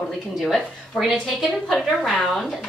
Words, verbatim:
Totally can do it. We're going to take it and put it around